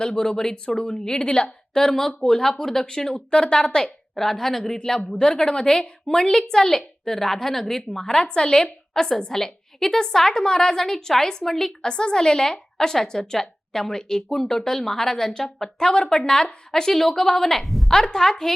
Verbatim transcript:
सकल बरोबरीत सोडून लीड दिला, तर मग कोल्हापूर दक्षिण उत्तर तारतय. राधानगरीतल्या भुदरगडमध्ये मंडलिक चालले तर राधानगरीत महाराज चालले असं झालंय. इथं साठ महाराज आणि चाळीस मंडलिक असं झालेलं आहे अशा चर्चा आहेत. त्यामुळे एकूण टोटल महाराजांच्या पथ्यावर पडणार अशी लोकभावना आहे. अर्थात हे